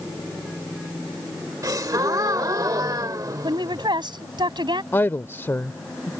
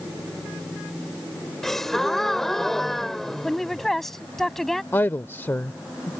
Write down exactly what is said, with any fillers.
Ah. When we were dressed, Doctor Gatt... Idle, sir.